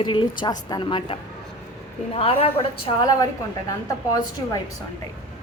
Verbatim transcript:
Release చేస్తాను అనమాట. దీని ఆరా కూడా చాలా వరకు ఉంటుంది, అంత పాజిటివ్ వైబ్స్ ఉంటాయి.